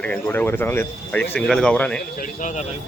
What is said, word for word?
गोड्यावर चांगले आहेत. एक सिंगल गावरान आहे.